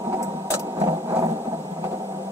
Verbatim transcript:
(no speech)